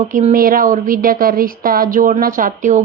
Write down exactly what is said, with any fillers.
कि मेरा और विद्या का रिश्ता जोड़ना चाहती हो,